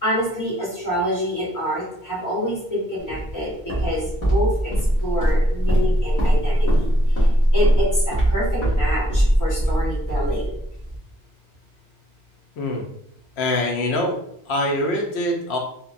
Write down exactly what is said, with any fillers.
Honestly, astrology and art have always been connected because both explore meaning and identity. It, it's a perfect match for storytelling. Hmm. And you know, I read it up